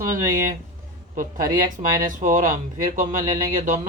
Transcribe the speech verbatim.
समझ में ये, तो थ्री एक्स माइनस फोर हम फिर कॉमन ले लेंगे दोनों